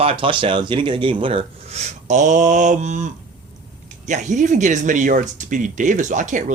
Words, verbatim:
five touchdowns. He didn't get the game winner. Um, yeah, he didn't even get as many yards as Speedy Davis. So I can't really